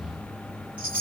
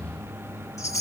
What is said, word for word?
(no speech)